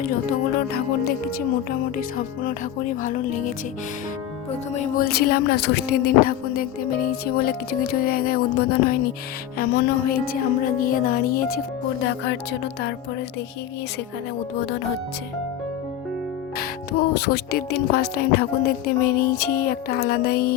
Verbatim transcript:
যতগুলো ঠাকুর দেখেছি মোটামুটি সবগুলো ঠাকুরই ভালো লেগেছে। প্রথমেই বলছিলাম না ষষ্ঠীর দিন ঠাকুর দেখতে বেরিয়েছি বলে কিছু কিছু জায়গায় উদ্বোধন হয়নি, এমনও হয়েছে আমরা গিয়ে দাঁড়িয়েছি ঠাকুর দেখার জন্য, তারপরে দেখি গিয়ে সেখানে উদ্বোধন হচ্ছে। তো ষষ্ঠীর দিন ফার্স্ট টাইম ঠাকুর দেখতে বেরিয়েছি, একটা আলাদাই